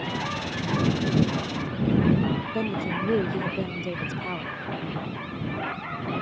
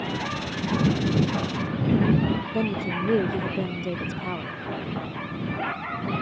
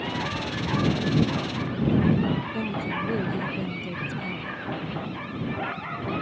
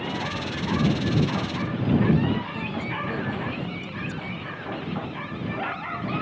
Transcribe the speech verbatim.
Then we can really give a Vermindale its power.